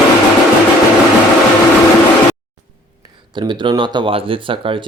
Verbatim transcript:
तर मित्रांनो आता वाजलेत सकाळचे